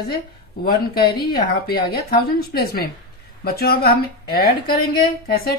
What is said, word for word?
से one carry यहाँ पे आ गया थाउजेंड प्लेस में। बच्चों अब हम ऐड करेंगे, कैसे